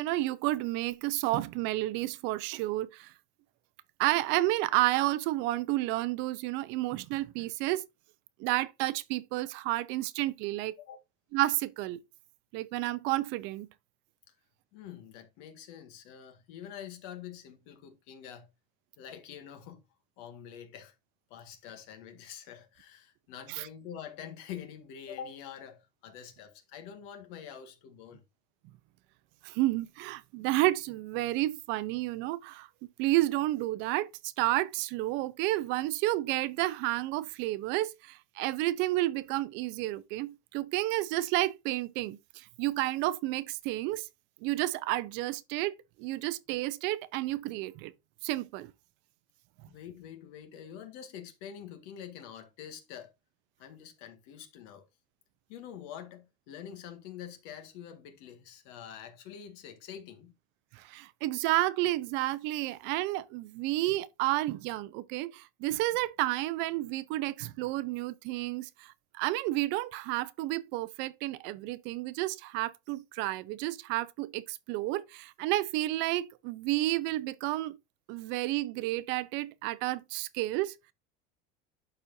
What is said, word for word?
you know you could make soft melodies for sure. I i mean, I also want to learn those you know emotional pieces that touch people's heart instantly, like classical, like when I'm confident. Hmm, that makes sense. Uh, even I start with simple cooking, uh, like you know, omelette, pasta, sandwiches. Not going to attempt any biryani or uh, other stuffs. I don't want my house to burn. That's very funny, you know. Please don't do that. Start slow, okay? Once you get the hang of flavors, everything will become easier, okay? Cooking is just like painting. You kind of mix things, you just adjust it, you just taste it, and you create it. Simple. Wait, wait, wait. uh, You are just explaining cooking like an artist. Uh, I'm just confused now. You know what? Learning something that scares you a bit less. Uh, actually, it's exciting. Exactly, exactly. And we are young, okay? This is a time when we could explore new things. I mean, we don't have to be perfect in everything. We just have to try. We just have to explore. And I feel like we will become very great at it, at our skills.